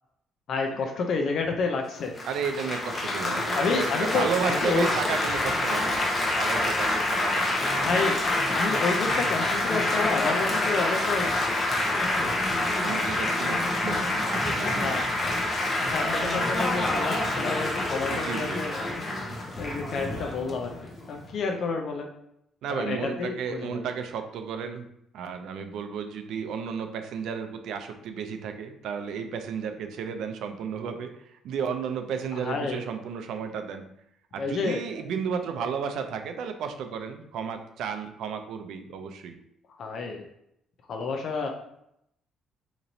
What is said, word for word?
ভাই কষ্ট তো এই জায়গাটাতে লাগছে। আরে এটা নিয়ে কষ্ট দিও না। আমি আমি তো ভালোবাসতে ওই টাকা নিয়ে কষ্ট দিও না। ভাই আমি ওই দিকটা কনসিডার করা আমার কাছে অবশ্যই কাহিনীটা বললাম আর কি আর করার বলেন। না ভাই মনটাকে মনটাকে শক্ত করেন। আর আমি বলব যদি অন্যান্য প্যাসেঞ্জারের প্রতি আসক্তি বেশি থাকে তাহলে এই প্যাসেঞ্জারকে ছেড়ে দেন সম্পূর্ণভাবে। দিয়ে অন্যান্য প্যাসেঞ্জারের পিছনে সম্পূর্ণ সময়টা দেন। আর যদি বিন্দুমাত্র ভালোবাসা থাকে তাহলে কষ্ট করেন, ক্ষমা চান, ক্ষমা করবেই অবশ্যই। ভাই ভালোবাসা